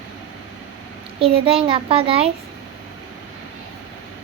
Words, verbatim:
இதுதான் எங்கள் அப்பா காய்ஸ்.